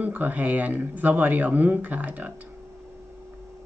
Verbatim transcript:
munkahelyen zavarja a munkádat.